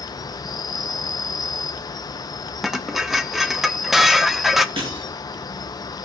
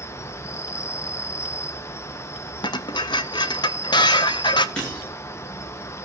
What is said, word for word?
(no speech)